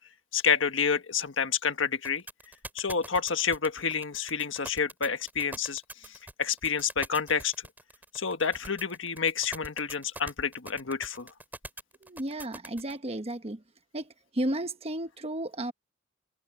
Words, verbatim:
scattered, layered, sometimes contradictory. So thoughts are shaped by feelings, feelings are shaped by experiences, experienced by context. So that fluidity makes human intelligence unpredictable and beautiful. Yeah, exactly, exactly. Like humans think through. Um,